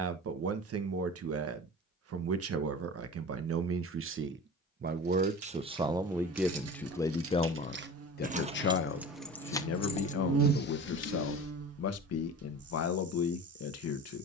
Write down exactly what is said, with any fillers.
have but one thing more to add, from which, however, I can by no means recede. My word so solemnly given to Lady Belmont, that her child should never be owned but with herself, must be inviolably adhered to.